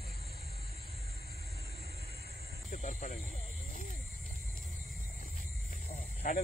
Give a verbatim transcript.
Tarpalan.